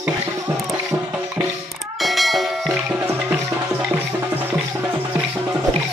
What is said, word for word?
(no speech)